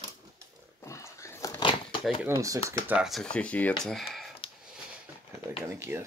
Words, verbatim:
Kijk, dan een stukje taart gegeten. Dat kan een keer.